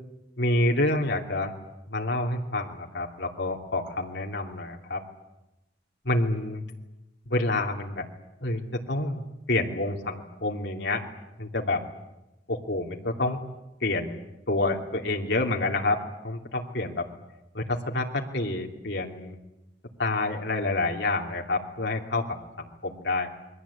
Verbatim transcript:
มีเรื่องอยากจะมาเล่าให้ฟังอะครับแล้วก็ขอคำแนะนำหน่อยอะครับมันเวลามันแบบเออจะต้องเปลี่ยนวงสังคมอย่างเงี้ยมันจะแบบโอ้โฮมันก็ต้องเปลี่ยนตัวตัวเองเยอะเหมือนกันนะครับต้องต้องเปลี่ยนแบบเออทัศนคติเปลี่ยนสไตล์อะไรหลายๆอย่างเลยครับเพื่อให้เข้ากับสังคมได้